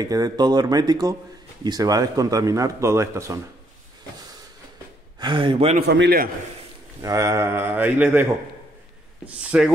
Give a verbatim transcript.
que quede todo hermético y se va a descontaminar toda esta zona. Ay, bueno, familia, ahí les dejo. Según